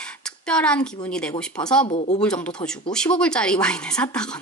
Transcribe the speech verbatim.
특별한 기분이 내고 싶어서 뭐 오 불 정도 더 주고 십오 불짜리 와인을 샀다거나